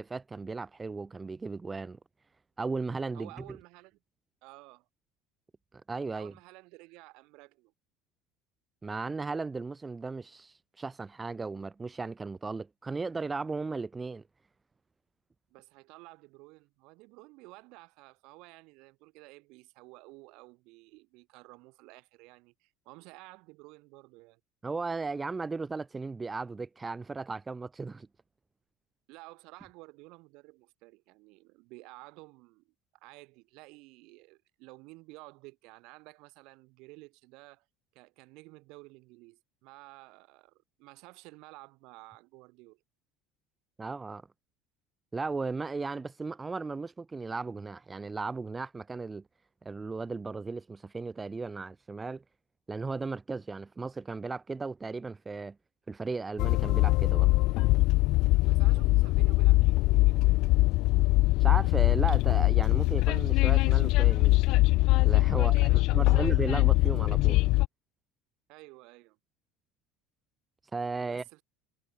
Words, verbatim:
فات كان بيلعب حلو وكان بيجيب اجوان. اول ما هالاند هو اول ما هالاند اه ايوه اول ايوه ما هالاند رجع قام راكنه. مع ان هالاند الموسم ده مش مش احسن حاجه، ومرموش يعني كان متالق، كان يقدر يلعبهم هما الاثنين. بس هيطلع دي بروين، هو دي بروين بيودع، ف- فهو يعني زي ما بتقول كده ايه، بيسوقوه او بي بيكرموه في الاخر يعني. ما هو مش هيقعد دي بروين برضه يعني. هو يا عم اديله ثلاث سنين بيقعدوا دكه، يعني فرقت على كام ماتش دول؟ لا هو بصراحة جوارديولا مدرب مفتري يعني، بيقعدهم عادي. تلاقي لو مين بيقعد دكة يعني، عندك مثلا جريليتش ده ك- كان نجم الدوري الإنجليزي، ما ما شافش الملعب مع جوارديولا. اه آه. لا وما يعني، بس ما- عمر مرموش ممكن يلعبوا جناح، يعني يلعبوا جناح مكان ال... الواد البرازيلي اسمه سافينيو تقريبا على الشمال، لان هو ده مركزه. يعني في مصر كان بيلعب كده، وتقريبا في في الفريق الالماني كان بيلعب كده برضه. بس أنا شفت سافينيو بيلعب ناحية اليمين دايما. مش عارف، لا ده يعني ممكن Good يكون afternoon, شويه ladies شمال and وشويه gentlemen. يمين. Search advisor لا هو Guardian Shop مارسيلو Five بيلخبط فيهم على طول. Fatigue. أيوه أيوه. بس بس